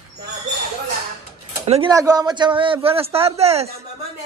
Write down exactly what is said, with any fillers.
Anong ginagawa mo, Chamame? Buenas tardes!